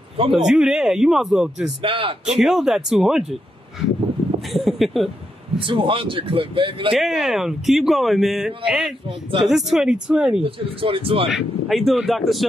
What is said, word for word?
Because you there, you might as well just nah, kill on. that two hundred. two hundred clip, baby. Let's Damn, go. keep going, man. Because it's twenty twenty. Let's get it twenty twenty. How you doing, Doctor Show?